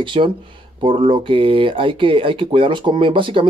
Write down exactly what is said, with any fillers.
por lo que hay que, hay que cuidarnos. Como básicamente